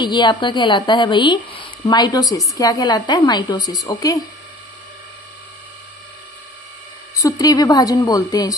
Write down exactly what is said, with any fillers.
ये आपका कहलाता है भाई माइटोसिस। क्या कहलाता है? माइटोसिस। ओके, सूत्री विभाजन बोलते हैं।